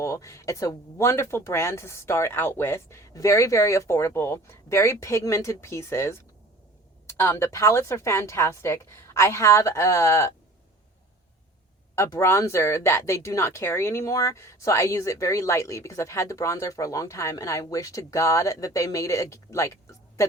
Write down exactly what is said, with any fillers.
It's a wonderful brand to start out with. Very, very affordable, very pigmented pieces. Um, the palettes are fantastic. I have a, a bronzer that they do not carry anymore, so I use it very lightly because I've had the bronzer for a long time, and I wish to God that they made it like that